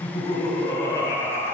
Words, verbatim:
(no speech)